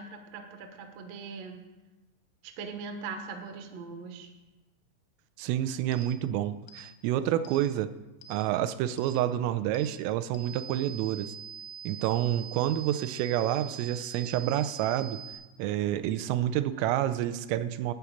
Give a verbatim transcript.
para poder experimentar sabores novos. Sim, sim, é muito bom. E outra coisa, a- as pessoas lá do Nordeste, elas são muito acolhedoras. Então, quando você chega lá, você já se sente abraçado. É, eles são muito educados, eles querem te mostrar